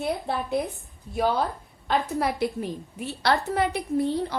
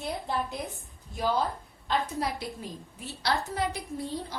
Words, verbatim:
here, that is your arithmetic mean. The arithmetic mean